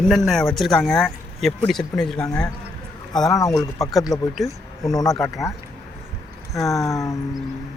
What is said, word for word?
என்னென்ன வச்சுருக்காங்க, எப்படி செட் பண்ணி வச்சுருக்காங்க, அதெல்லாம் நான் உங்களுக்கு பக்கத்தில் போயிட்டு ஒன்று ஒன்றா காட்டுறேன்.